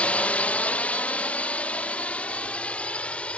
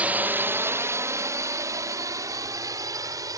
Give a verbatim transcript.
(no speech)